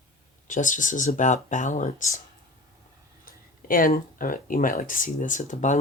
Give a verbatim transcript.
Justice is about balance. And uh, you might like to see this at the bottom.